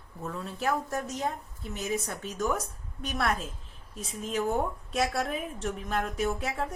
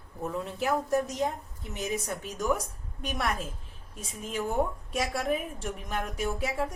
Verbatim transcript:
गोलू ने क्या उत्तर दिया कि मेरे सभी दोस्त बीमार है, इसलिए वो क्या कर रहे हैं, जो बीमार होते हैं वो क्या करते